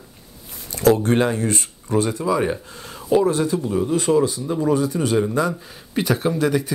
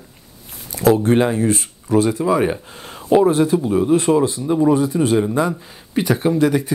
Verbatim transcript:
o gülen yüz rozeti var ya, o rozeti buluyordu. Sonrasında bu rozetin üzerinden bir takım dedektif